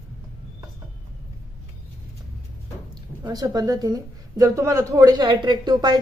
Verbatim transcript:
अशा पद्धतीने जर तुम्हाला थोडेसे अट्रॅक्टिव्ह पाहिजे